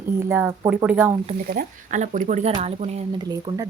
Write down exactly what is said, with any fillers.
ఇలా పొడి పొడిగా ఉంటుంది కదా, అలా పొడి పొడిగా రాలిపోయినది లేకుండా